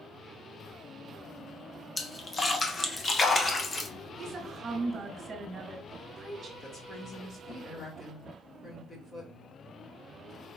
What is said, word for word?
He's a humbug, said another. Preach. That springs in his feet, I reckon. Bring Bigfoot.